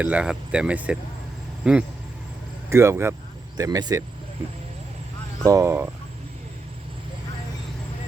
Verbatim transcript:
เสร็จแล้วครับแต่ไม่เสร็จอืมเกือบครับแต่ไม่เสร็จก็